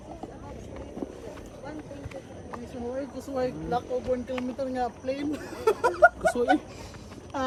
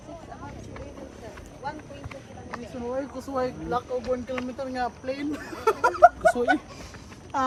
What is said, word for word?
one point two kilometers. Sunuway, kusuway, lack of one kilometer nga plane. Kusuway.